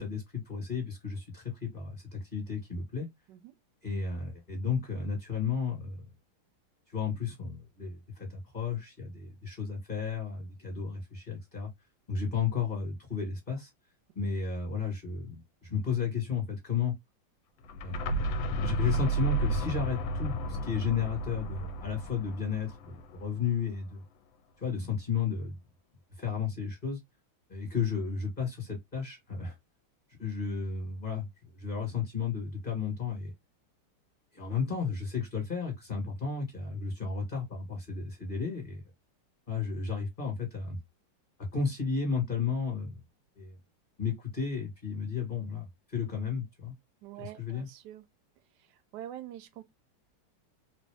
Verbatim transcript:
état d'esprit pour essayer, puisque je suis très pris par cette activité qui me plaît. Mmh. Et, euh, et donc, euh, naturellement, euh, tu vois, en plus, on, les, les fêtes approchent, il y a des, des choses à faire, des cadeaux à réfléchir, et cetera. Donc, je n'ai pas encore euh, trouvé l'espace. Mais euh, voilà, je, je me pose la question, en fait, comment... Euh, j'ai le sentiment que si j'arrête tout ce qui est générateur de, à la fois de bien-être, de, de revenus et de, tu vois, de sentiments de, de faire avancer les choses, et que je, je passe sur cette tâche, euh, je, je, voilà, je vais avoir le sentiment de, de perdre mon temps. Et, et en même temps, je sais que je dois le faire et que c'est important, qu'il y a, que je suis en retard par rapport à ces, ces délais. Et voilà, je n'arrive pas en fait à, à concilier mentalement euh, et m'écouter et puis me dire, bon, là, fais-le quand même, tu vois. Ouais, ce que je veux bien dire sûr. Ouais, ouais, mais je comprends.